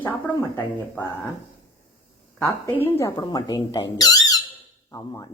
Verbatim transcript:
சாப்பிட மாட்டாங்கப்பா, காக்டெயிலும் சாப்பிட மாட்டேன்ட்டாங்க. ஆமாம்.